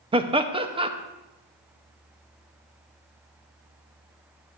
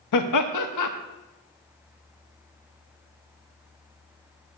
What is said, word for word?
(no speech)